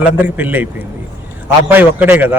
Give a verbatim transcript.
వాళ్ళందరికీ పెళ్ళి అయిపోయింది. ఆ అబ్బాయి ఒక్కడే కదా.